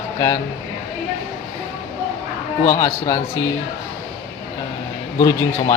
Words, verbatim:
Kan uang asuransi uh, berujung somalia.